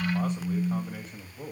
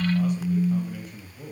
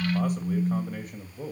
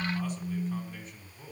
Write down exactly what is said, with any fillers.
Possibly a combination of both.